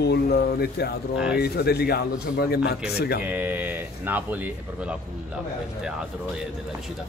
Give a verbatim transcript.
nel teatro, eh, i sì, Fratelli sì, Gallo, sembra che Max anche perché Gallo. Napoli è proprio la culla del teatro e della recitazione.